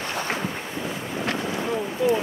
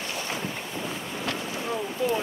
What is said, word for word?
Oh boy.